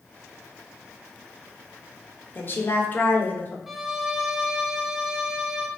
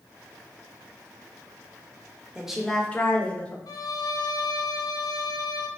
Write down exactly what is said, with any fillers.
Then she laughed dryly a little.